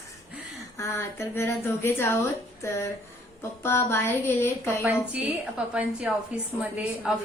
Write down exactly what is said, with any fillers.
हा तर घरात दोघेच आहोत. तर पप्पा बाहेर गेले. पप्पांची पप्पांची ऑफिस मध्ये